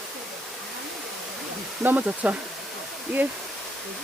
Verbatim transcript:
너무 좋죠. 이게